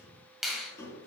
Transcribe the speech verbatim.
(no speech)